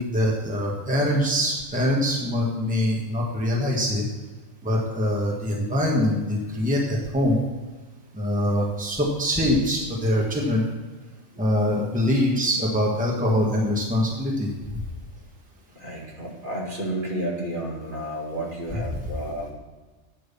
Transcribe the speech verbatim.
that uh, parents parents mo- may not realize it, but uh, the environment they create at home uh, so shapes for their children uh, beliefs about alcohol and responsibility. I absolutely agree on uh, what you have uh,